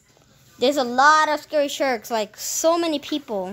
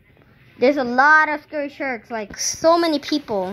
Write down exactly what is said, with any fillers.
There's a lot of scary sharks, like so many people.